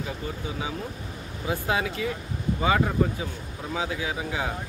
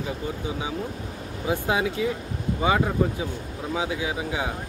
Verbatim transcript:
కోరుతున్నాము. ప్రస్తుతానికి వాటర్ కొంచెం ప్రమాదకరంగా